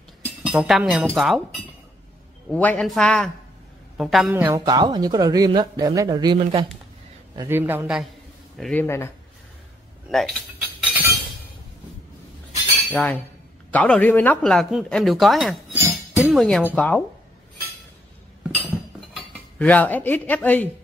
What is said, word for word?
một trăm ngàn một cổ. White Alpha một trăm ngàn một cổ, như có đầu rim đó, để em lấy đầu rim lên coi. Đầu rim đâu, đây đầu rim đây nè, đây rồi. Cổ đầu rim inox là cũng em đều có ha, chín mươi ngàn một cổ. rờ ét ích ép i